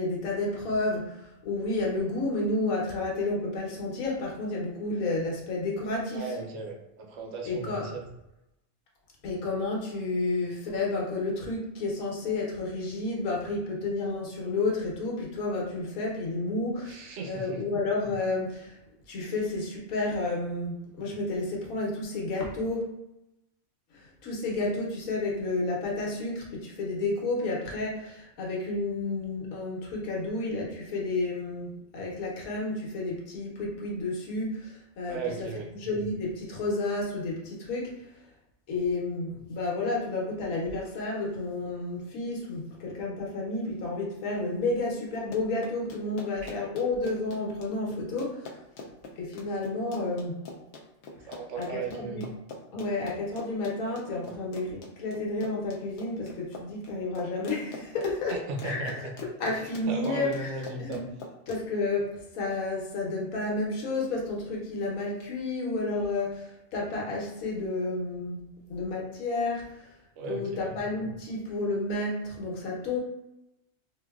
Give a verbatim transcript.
Il y a des tas d'épreuves où oui, il y a le goût, mais nous, à travers la télé, on ne peut pas le sentir. Par contre, il y a beaucoup l'aspect décoratif. Ouais, ok, ouais. Et, Appréhension de quand, l'assiette. et comment tu fais bah, que le truc qui est censé être rigide, bah, après, il peut tenir l'un sur l'autre et tout. Puis toi, bah, tu le fais, puis il est mou. Euh, ou alors, euh, tu fais ces super... euh, moi, je m'étais laissé prendre avec tous ces gâteaux. Tous ces gâteaux, tu sais, avec le- la pâte à sucre, puis tu fais des décos, puis après, avec une, un truc à douille, là, tu fais des, hum, avec la crème, tu fais des petits pouit-pouit dessus, euh, puis Ouais, ok, ça fait ouais. tout joli, des petites rosaces ou des petits trucs. Et hum, bah voilà, tout d'un coup, tu as l'anniversaire de ton fils ou de quelqu'un de ta famille, puis tu as envie de faire le méga super beau gâteau que tout le monde va faire au devant en prenant en photo. Et finalement, euh, Ça rend pas à pareil. quatre heures du, ouais, à quatre heures du matin, tu es en train d'éclater de rire dans ta cuisine parce que tu te dis que tu n'arriveras jamais à Avoir finir le même résultat. parce que ça ça donne pas la même chose, parce que ton truc il a mal cuit ou alors euh, t'as pas assez de, de matière Ouais, ou ok, t'as ouais. pas l'outil pour le mettre donc ça tombe.